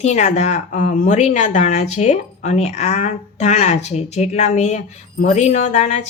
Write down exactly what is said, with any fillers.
મેથીના દા મરીના દાણા છે અને આ ધાણા છે. જેટલા મેં મરીના દાણા